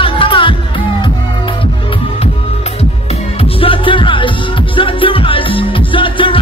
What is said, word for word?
Come on. Start to rush. Start to rush. Start to rush.